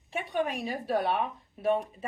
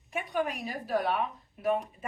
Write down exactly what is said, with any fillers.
quatre-vingt-neuf dollars. Donc,